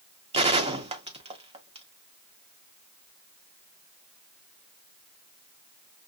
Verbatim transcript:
(no speech)